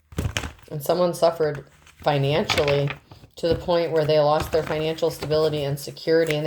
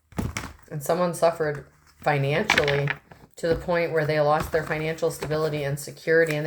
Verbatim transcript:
And someone suffered financially to the point where they lost their financial stability and security, and